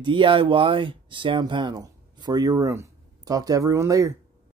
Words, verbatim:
D I Y sound panel for your room. Talk to everyone later.